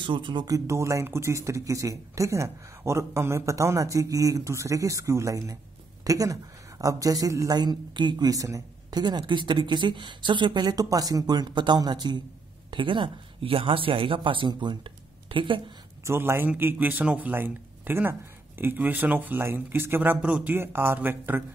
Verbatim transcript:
सोच लो कि दो लाइन कुछ इस तरीके से है, ठीक है ना, और हमें पता होना चाहिए कि एक दूसरे के स्क्यू लाइन है, ठीक है ना। अब जैसे लाइन की इक्वेशन है, ठीक है ना, किस तरीके से, सबसे पहले तो पासिंग पॉइंट पता होना चाहिए, ठीक है ना, यहां से आएगा पासिंग पॉइंट, ठीक है, जो लाइन की इक्वेशन ऑफ लाइन, ठीक है ना, इक्वेशन ऑफ लाइन किसके बराबर होती है, आर वेक्टर